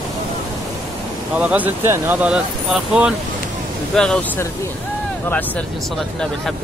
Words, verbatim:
هذا غزل ثاني، هذا الاخون الباغي والسردين، طلع السردين صلاة النبي الحب